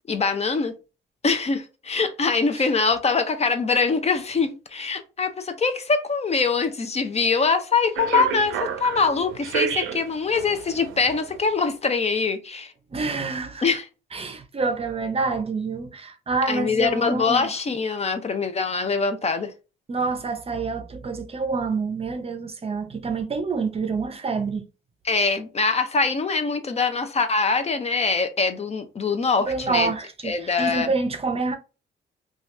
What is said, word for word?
E banana? Aí no final eu tava com a cara branca assim. Aí a pessoa, o que que você comeu antes de vir? Eu açaí com banana. Você tá maluca? Isso aí você queima um exercício de perna, você queimou esse trem aí. Pior que é verdade, viu? Ai, Aí me mas eu deram umas amo. bolachinhas lá pra me dar uma levantada. Nossa, açaí é outra coisa que eu amo. Meu Deus do céu. Aqui também tem muito, virou uma febre. É, a- açaí não é muito da nossa área, né? É, é do, do Do norte, né? norte. É Dizem que a da. gente come errado.